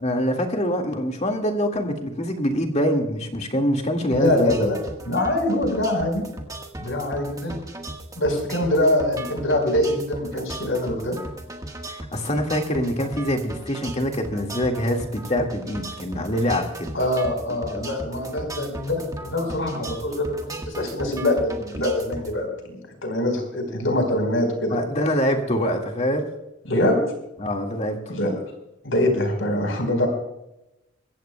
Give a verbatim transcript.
انا فاكر الوا- مش وان ده اللي هو كان بيت- بيتمسك بالايد باين، مش مش كان مش كانش لا جهاز لا لا ده. لا لا عادي، هو دراع عادي، دراع عادي جدا. بس كان دراع كان دراع بدائي جدا، ما كانش في هذا الغير. اصل انا فاكر ان كان في زي بلاي ستيشن كده كانت منزله جهاز بيتلعب بالايد، كان عليه لعب كده. اه اه لا ما ده ده ده ده بصراحه ما وصلش ده. بس الناس اللي بقى لا مني بقى الثمانينات اللي هم الثمانينات آه، وكده. ده انا لعبته بقى، تخيل. بجد؟ اه ده لعبته. ده ده ايه ده؟ ده ده-